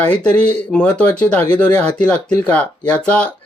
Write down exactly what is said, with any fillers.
काहीतरी महत्त्वाचे धागेदोरे हाती लागतील का याचा